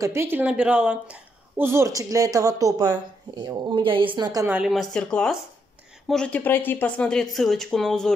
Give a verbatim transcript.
копетель набирала. Узорчик для этого топа у меня есть на канале мастер-класс. Можете пройти посмотреть, ссылочку на узор.